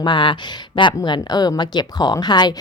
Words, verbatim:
มาแบบเหมือนเออมาเก็บของให้